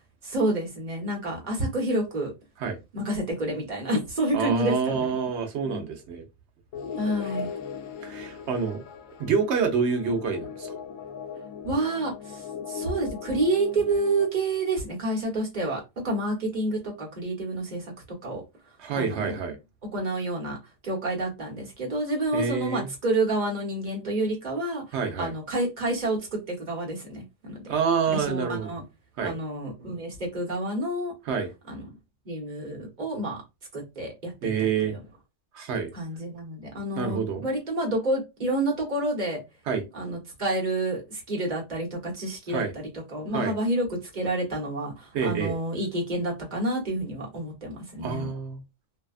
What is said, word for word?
そうですね。なんか浅く広くはい。任せてくれみたいなそういう感じですかね。ああ、そうなんですね。はい。あの、業界はどういう業界なんですか？は、そうですね、クリエイティブ系ですね、会社としては。とか、マーケティングとか、クリエイティブの制作とかを、はいはいあの、はい。行うような業界だったんですけど、自分はその、まあ、え作る側の人間というよりかは、ー、はいはい。あの、会、会社を作っていく側ですね。なので、会ああ、社なるほど。をあの、あはい。の、運営していく側の、はい。あの、チームを、まあ、作ってやっていたっていうえー、ようなはい。感じなので、あの、なるほど。割とまあどこ、いろんなところで、はい。あの、使えるスキルだったりとか知識だはい。ったりとかを、まあ、はい。幅広くつけられたのは、えー、あえの、いい経験だったかなというふうには思ってますー、あね。あ。